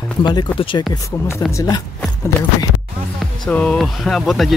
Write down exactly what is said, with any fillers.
Balik ko to check if kumusta na sila. They're okay. So, naabot na